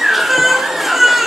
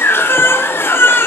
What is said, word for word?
(no speech)